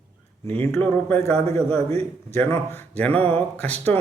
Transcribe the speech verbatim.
నీ ఇంట్లో రూపాయి కాదు కదా అది, జనం జనం కష్టం